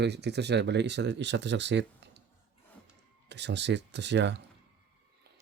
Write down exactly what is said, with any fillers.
Dito siya, bali isa, isa to siyang seat. Ito isang seat to siya.